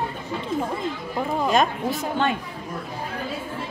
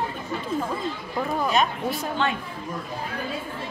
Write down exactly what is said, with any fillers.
Ito na, para usa.